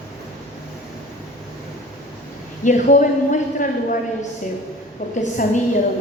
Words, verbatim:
Y el joven muestra el lugar Eliseo, porque él sabía dónde